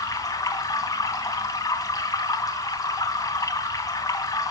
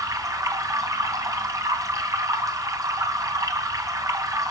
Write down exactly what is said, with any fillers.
(no speech)